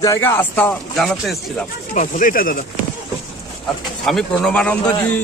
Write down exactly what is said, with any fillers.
জায়গা আস্থা জানাতে এসেছিলাম। দাদা আর স্বামী প্রণবানন্দজি